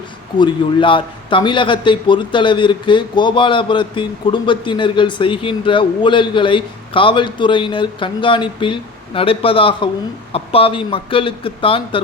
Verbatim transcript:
கூறியுள்ளார். தமிழகத்தை பொறுத்தளவிற்கு கோபாலபுரத்தின் குடும்பத்தினர்கள் செய்கின்ற ஊழல்களை காவல்துறையினர் கண்காணிப்பில் நடப்பதாகவும் அப்பாவி மக்களுக்குத்தான்